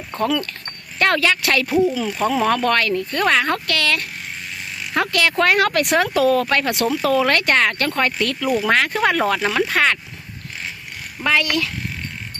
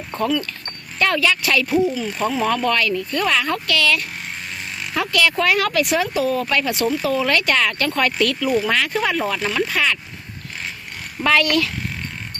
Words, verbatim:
ของเจ้ายักษ์ชัยภูมิของหมอบอยนี่คือว่าเขาแก่เขาแก่ควายเขาไปเสริงโตไปผสมโตเลยจ้ะจังคอยติดลูกมาคือว่าหลอดน่ะมันผาดใบ